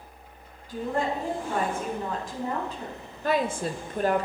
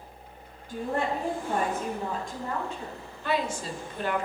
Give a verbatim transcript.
Do let me advise you not to mount her. Hyacinth put out